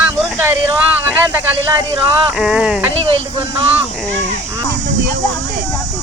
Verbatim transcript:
முருங்காய் அறிகிறோம், வெங்காயம் தக்காளி எல்லாம் அறிகிறோம். அன்னி கோயிலுக்கு வந்தோம்.